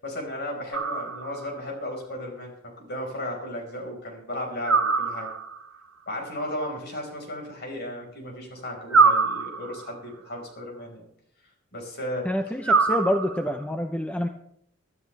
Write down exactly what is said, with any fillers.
مثلا يعني انا بحب من وانا صغير بحب قوي سبايدر مان، فكنت دايما بتفرج على كل اجزائه وكان بلعب لعبه وكل حاجه. وعارف ان هو طبعا مفيش حاجه اسمها سبايدر مان في الحقيقه، يعني اكيد مفيش مثلا عنكبوت هيقرص حد يتحول سبايدر مان يعني. بس آه، كانت في شخصيه برضو تبع مارفل، انا